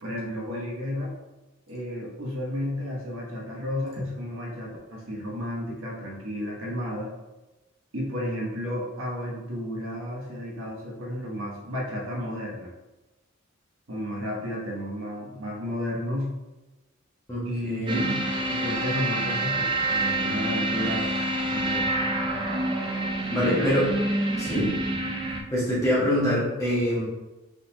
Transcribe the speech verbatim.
Por ejemplo, Willy Guerra eh, usualmente hace bachata rosa, que es como bachata así romántica, tranquila, calmada. Y por ejemplo, Aventura se ha dedicado a hacer, por ejemplo, más bachata moderna, como más rápida, temas más, más modernos. Ok. Y entonces no sé si con Aventura Vale, pero sí. Pues te, te iba a preguntar, eh,